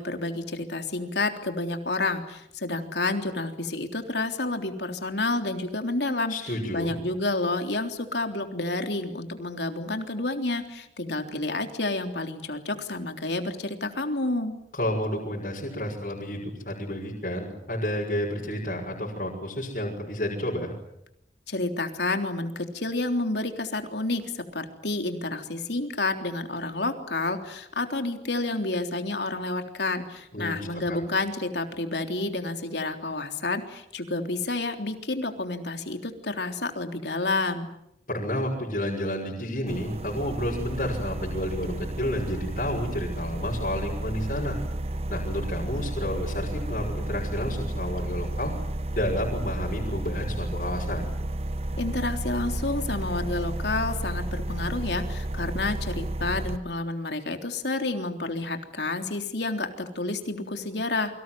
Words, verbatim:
berbagi cerita singkat ke banyak orang, sedangkan jurnal fisik itu terasa lebih personal dan juga mendalam. Setuju. Banyak juga loh yang suka blog daring untuk menggabungkan keduanya. Tinggal pilih aja yang paling cocok sama gaya bercerita kamu. Kalau mau dokumentasi terasa lebih hidup saat dibagikan, ada gaya bercerita atau format khusus yang bisa dicoba? Ceritakan momen kecil yang memberi kesan unik seperti interaksi singkat dengan orang lokal atau detail yang biasanya orang lewatkan. Hmm, Nah, sepakat. menggabungkan cerita pribadi dengan sejarah kawasan juga bisa ya bikin dokumentasi itu terasa lebih dalam. Pernah waktu jalan-jalan di Cikini, aku ngobrol sebentar sama penjual di warung kecil dan jadi tahu cerita lama soal lingkungan di sana. Nah, menurut kamu seberapa besar sih pengaruh interaksi langsung sama warga lokal dalam memahami perubahan suatu kawasan? Interaksi langsung sama warga lokal sangat berpengaruh ya, karena cerita dan pengalaman mereka itu sering memperlihatkan sisi yang gak tertulis di buku sejarah.